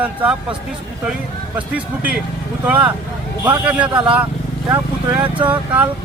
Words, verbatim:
पस्तीस पुतळी पस्तीस फुटी पुतळा उभा करण्यात आला. त्या पुतळ्याचं काल